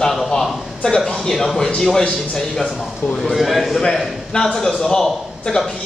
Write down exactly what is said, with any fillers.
大的话，这个 P 点的轨迹会形成一个什么椭圆，对不对？那这个时候这个 P